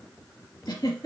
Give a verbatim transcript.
(no speech)